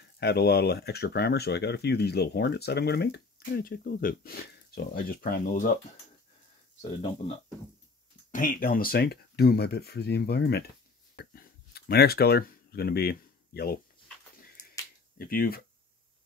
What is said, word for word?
Had a lot of extra primer, so I got a few of these little hornets that I'm going to make. Hey, check those out. So I just prime those up instead of dumping the paint down the sink. Doing my bit for the environment. My next color is going to be yellow. If you've